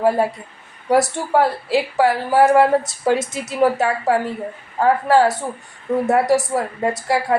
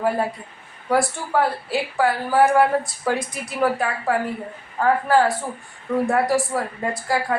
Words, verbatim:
લાગ્યા. વસ્તુપાલ એક પાલ મારવામાં જ પરિસ્થિતિનો તાગ પામી ગયો. આંખના આંસુ, રૂંધાતો સ્વર, ડચકા ખાતા